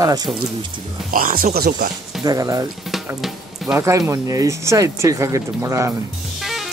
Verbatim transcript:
から食事してるわ。ああ、そうかそうか。だからあの若いもんには一切手かけてもらわない。